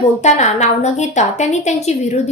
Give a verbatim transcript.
बोलताना नाव न घेता त्यांनी त्यांची विरोधी